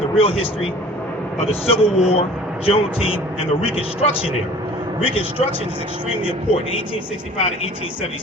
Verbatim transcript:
the real history of the Civil War, Juneteenth, and the Reconstruction era. Reconstruction is extremely important. eighteen sixty-five to eighteen seventy-six.